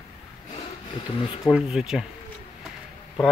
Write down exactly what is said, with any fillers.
Поэтому используйте